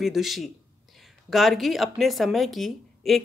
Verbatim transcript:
विदुषी। गार्गी अपने समय की एक